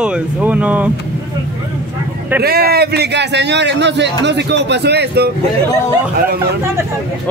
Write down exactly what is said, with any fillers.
Uno. Réplica, señores, no sé, no sé cómo pasó esto.